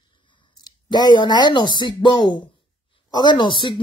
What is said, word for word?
There, on a no sick bon. On a no sick